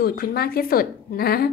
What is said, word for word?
สูตรคุณมากที่สุดนะ